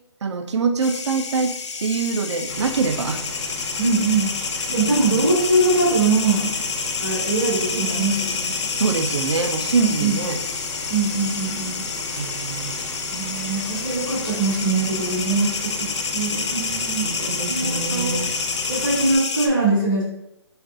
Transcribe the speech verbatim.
あの気持ちを伝えたいっていうのでなければ、うんうん、でも多分動物の多分あ エーアイ でできるんだね。そうですよね、もう瞬時にね。うんうんうんうん。そしてよかったかもしれないけどね。最近夏からなんですよね。